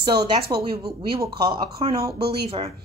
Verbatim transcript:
So that's what we we will call a carnal believer.